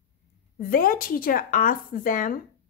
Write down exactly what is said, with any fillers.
Their teacher asked them